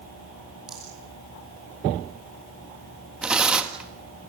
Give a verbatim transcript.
(no speech)